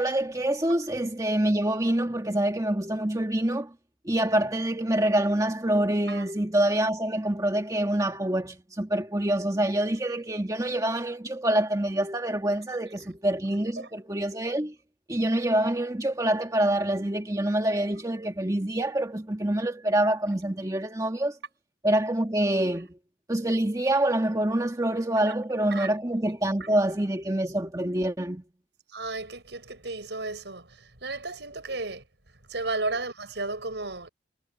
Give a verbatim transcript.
Habla de quesos, este, me llevó vino porque sabe que me gusta mucho el vino y aparte de que me regaló unas flores y todavía, o sea, me compró de que un Apple Watch, súper curioso. O sea, yo dije de que yo no llevaba ni un chocolate, me dio hasta vergüenza de que súper lindo y súper curioso él y yo no llevaba ni un chocolate para darle, así de que yo nomás le había dicho de que feliz día, pero pues porque no me lo esperaba con mis anteriores novios, era como que pues feliz día o a lo mejor unas flores o algo, pero no era como que tanto así de que me sorprendieran. Ay, qué cute que te hizo eso. La neta siento que se valora demasiado como